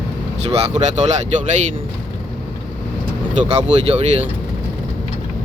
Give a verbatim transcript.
Sebab aku dah tolak job lain untuk cover job dia.